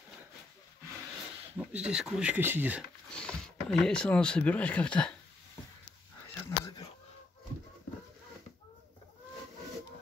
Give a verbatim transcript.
Ну, здесь курочка сидит. А яйца надо собирать как-то. Хотя одна заберу.